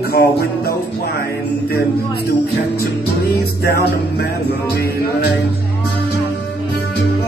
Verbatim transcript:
Car windows winding, still catching breeze down the memory lane.